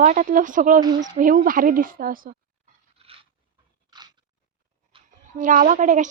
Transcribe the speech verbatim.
वाटातलं सगळं view view भारी दिसतं असं. गावाकडे कशा